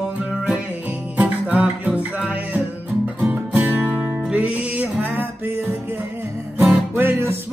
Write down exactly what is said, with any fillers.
the rain, stop your sighing, be happy again when you smile.